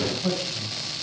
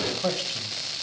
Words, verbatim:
Questions